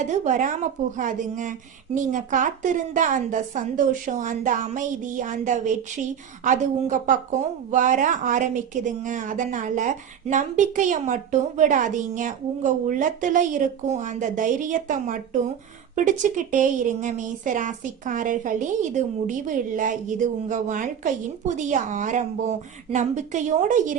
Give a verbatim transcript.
அது வராம போகாதுங்க. நீங்க காத்திருந்த அந்த சந்தோஷம், அந்த அமைதி, அந்த வெற்றி அது உங்க பக்கம் வர ஆரம்பிக்குதுங்க. அதனால நம்பிக்கைய மட்டும் விடாதீங்க. உங்க உள்ளத்துல இருக்கும் அந்த தைரியத்தை மட்டும் பிடிச்சுக்கிட்டே இருங்க. மேசராசிக்காரர்களே, இது முடிவு இல்லை, இது உங்க வாழ்க்கையின் புதிய ஆரம்பம். நம்பிக்கையோட